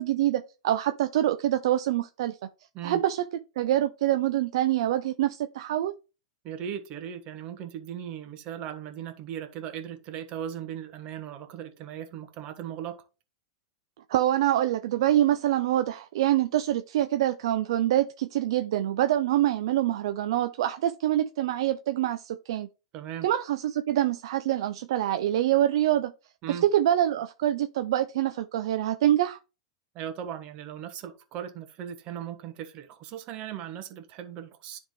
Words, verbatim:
جديدة أو حتى طرق كده تواصل مختلفة. إمم. تحب أشاركك تجارب كده مدن تانية واجهت نفس التحول؟ يا ريت، يا ريت، يعني ممكن تدّيني مثال على مدينة كبيرة كده قدرت تلاقي توازن بين الأمان والعلاقات الاجتماعية في المجتمعات المُغلقة؟ هو أنا هاقول لك دبي مثلًا واضح، يعني انتشرت فيها كده الكامباوندات كتير جدًا، وبدأوا إن هم يعملوا مهرجانات وأحداث كمان اجتماعية بتجمع السكان، تمام. كمان خصصوا كده مساحات للأنشطة العائلية والرياضة. إمم. تفتكر بقى لو الأفكار دي اتطبقت هنا في القاهرة هتنجح؟ أيوه طبعًا، يعني لو نفس الأفكار اتنفّذت هنا ممكن تفرق، خصوصًا يعني مع الناس اللي بتحب الخصوص